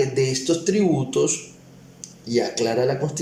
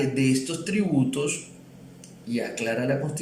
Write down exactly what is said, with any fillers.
de estos tributos y aclara la Constitución